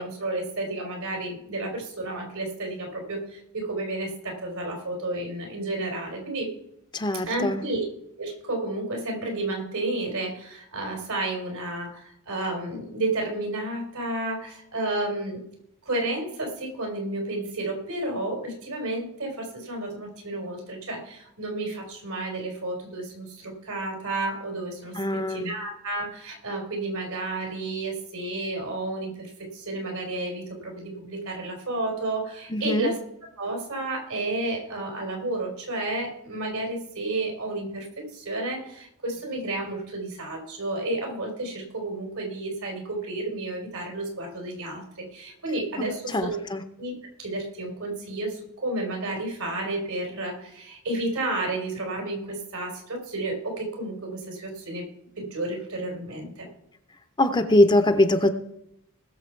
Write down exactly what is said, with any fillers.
non solo l'estetica magari della persona, ma anche l'estetica proprio di come viene scattata la foto in in generale. Quindi Certo. anche lì cerco comunque sempre di mantenere, uhm, sai una, uhm, determinata, uhm, coerenza sì con il mio pensiero, però ultimamente forse sono andata un attimino oltre, cioè non mi faccio mai delle foto dove sono struccata o dove sono Ah. spettinata, uhm, quindi magari se ho un'imperfezione magari evito proprio di pubblicare la foto. E la Mh-mh. stessa cosa è, uhm, al lavoro, cioè magari se ho un'imperfezione questo mi crea molto disagio e a volte cerco comunque di sai, di coprirmi o evitare lo sguardo degli altri. Quindi Oh, adesso sono certo. qui per chiederti un consiglio su come magari fare per evitare di trovarmi in questa situazione o che comunque questa situazione peggiori ulteriormente. Ho capito, ho capito co